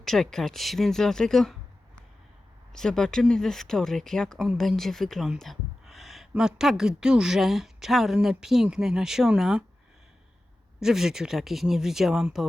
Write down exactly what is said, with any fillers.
czekać, więc dlatego zobaczymy we wtorek, jak on będzie wyglądał. Ma tak duże, czarne, piękne nasiona, że w życiu takich nie widziałam.